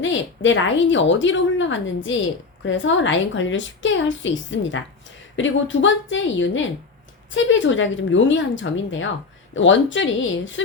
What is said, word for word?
네, 내 라인이 어디로 흘러갔는지 그래서 라인 관리를 쉽게 할 수 있습니다. 그리고 두 번째 이유는 채비 조작이 좀 용이한 점인데요. 원줄이 수